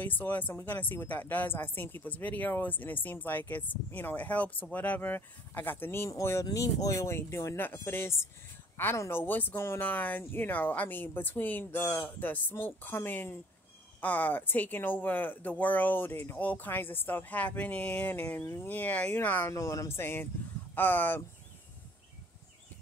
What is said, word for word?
soy, and we're going to see what that does. I've seen people's videos, and it seems like it's, you know, it helps or whatever. I got the neem oil. The neem oil ain't doing nothing for this. I don't know what's going on, you know. I mean, between the, the smoke coming, uh, taking over the world and all kinds of stuff happening, and, yeah, you know, I don't know what I'm saying. Uh,